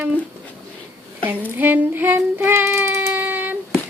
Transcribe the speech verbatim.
แทนแทนแทนแทน